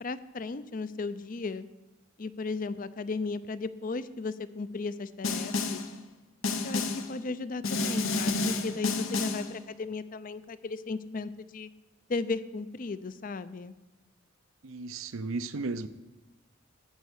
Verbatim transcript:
pra frente no seu dia e, por exemplo, a academia para depois que você cumprir essas tarefas, eu acho que pode ajudar também, sabe? Porque daí você já vai pra academia também com aquele sentimento de dever cumprido, sabe? Isso, isso mesmo.